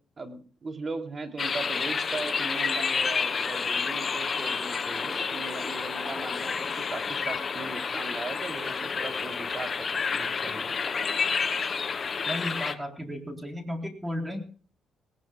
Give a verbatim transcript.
अब कुछ लोग हैं तो उनका तो देश का एक नियम बन गया है और बिल्डिंग को तोड़ दी चाहिए, तो मेरा मेरा मानना है कि काफ़ी शास्त्रीय नुकसानदायक है, लोगों को थोड़ा सा विचार कर सकते हैं। नहीं, बात आपकी बिल्कुल सही है, क्योंकि कोल्ड ड्रिंक